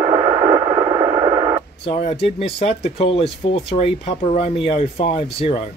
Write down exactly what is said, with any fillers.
Sorry, I did miss that. The call is four three Papa Romeo five zero.